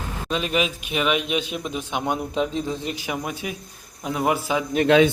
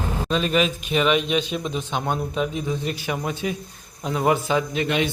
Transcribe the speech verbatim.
finally guys ઘેર આવી ગયા છે, બધો સામાન ઉતારી દીધો રિક્ષામાં છે અને વરસાદ જે ગાઈઝ